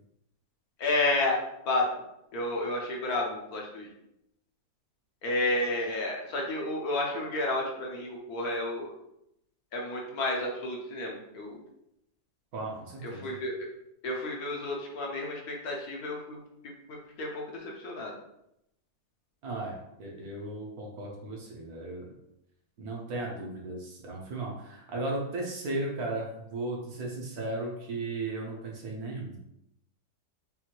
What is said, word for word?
É, fato. Eu, eu achei brabo o plot twist. É, só que o- eu acho que o Get Out, pra mim, o Corra é, o, é muito mais absoluto cinema. Eu, Bom, com eu fui certeza. ver, eu fui ver os outros com a mesma expectativa e eu fui, fui- fiquei um pouco decepcionado. Ah, é, eu concordo com você, velho. Não tenha dúvidas, é um filmão. Agora, o terceiro, cara, vou te ser sincero que eu não pensei em nenhum.